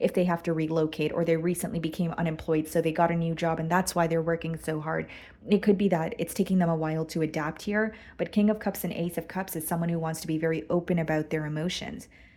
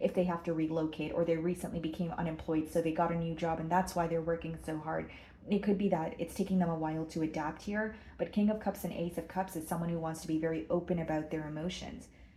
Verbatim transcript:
if they have to relocate, or they recently became unemployed, so they got a new job and that's why they're working so hard. It could be that it's taking them a while to adapt here, but King of Cups and Ace of Cups is someone who wants to be very open about their emotions.